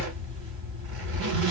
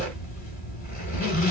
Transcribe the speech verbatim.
(no speech)